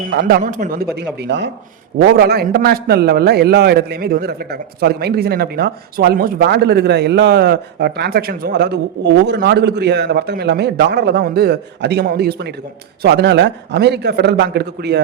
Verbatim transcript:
அந்த அனௌன்ஸ்மெண்ட் வந்து பார்த்தீங்க அப்படின்னா ஓவராலாக இன்டர்நேஷனல் லெவலில் எல்லா இடத்துலையுமே இது வந்து ரெஃப்ளெக்ட் ஆகும். ஸோ அதுக்கு மெயின் ரீசன் என்ன அப்படின்னா, ஸோ ஆல்மோஸ்ட் வேர்ல்டில் இருக்கிற எல்லா டிரான்சாக்ஷன்ஸும், அதாவது ஒவ்வொரு நாடுகளுக்குரிய அந்த வர்த்தகம் எல்லாமே டாலரில் தான் வந்து அதிகமாக வந்து யூஸ் பண்ணிட்டு இருக்கோம். ஸோ அதனால அமெரிக்கா ஃபெடரல் பேங்க் எடுக்கக்கூடிய